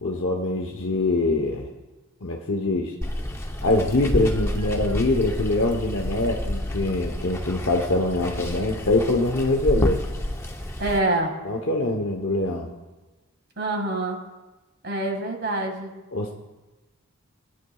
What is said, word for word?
os homens de... como é que se diz? As hidras, né? Eram hidras, o leão de Nené, que, que a gente não sabe se era um leão também, isso aí foi muito me revelou. É. Não que eu lembro, né, do leão. Aham, uhum. É verdade. Os...